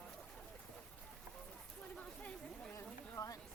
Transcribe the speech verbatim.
Want to go